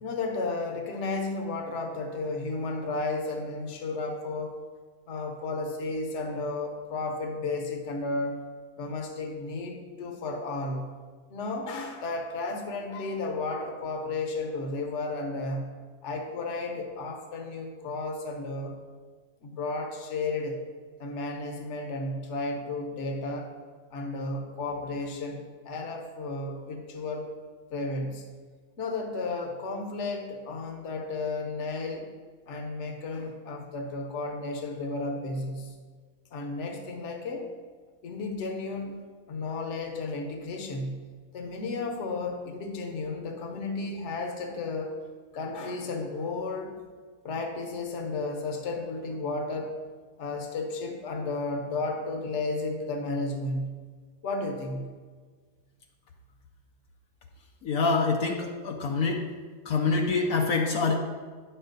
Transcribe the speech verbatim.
You know that uh, recognizing what of that uh, human rights and ensure of uh, uh, policies and uh, profit basic and uh, domestic need to for all. You know that transparently the water cooperation to river and uh, aquaride often you cross and uh, broad shared the management and try to data and uh, cooperation era of uh, virtual prevents. Now that uh, conflict on that uh, nail and maker of that uh, coordination develop basis. And next thing like a indigenous knowledge and integration. The many of uh, indigenous the community has that uh, countries and old practices and uh, sustainability water uh, stepship and uh, dot to realizing the management. What do you think? Yeah, I think a communi- community effects are